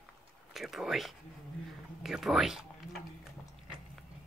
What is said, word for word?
Good boy. Good boy.